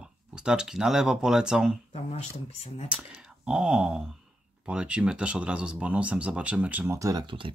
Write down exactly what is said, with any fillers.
Pustaczki na lewo polecą. Tam masz tą pisaneczkę. O, polecimy też od razu z bonusem. Zobaczymy, czy motylek tutaj